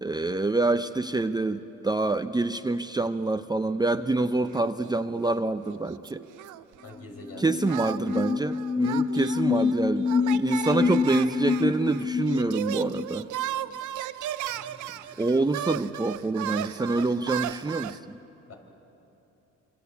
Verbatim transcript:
Ee, veya işte şeyde daha gelişmemiş canlılar falan veya dinozor tarzı canlılar vardır belki. Hangi gezegen? Kesin vardır bence. Hı, kesin vardır yani. İnsana çok benzeyeceklerini de düşünmüyorum bu arada. O olursa da tuhaf olur bence. Sen öyle olacağını düşünüyor musun?